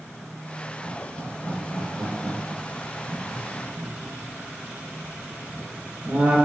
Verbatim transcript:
Ah,